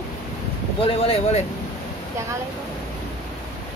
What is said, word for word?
Boleh, boleh, boleh. Jangan lagi.